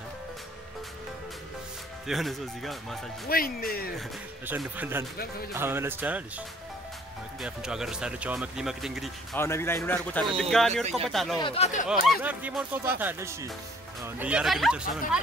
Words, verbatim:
የሆነ ሰው እዚህ ጋር ማሳጅ ወይኔ ተሸንፏል አንተ አመለስ ቻለሽ መቅዲ አፍንጫው አገርሳለች አው መቅዲ መቅዲ እንግዲህ አው ነብይ ላይ ነው ያርቆታል ድጋሚ ወርቆበታል ኦ መቅዲ ወርቆታል እሺ አው እንዲያረግ ልጨርሰው ነው